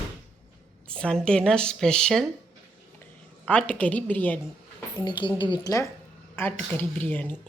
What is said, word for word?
சண்டேனா ஸ்பெஷல் ஆட்டுக்கறி பிரியாணி. இன்றைக்கி எங்கள் வீட்டில் ஆட்டுக்கறி பிரியாணி.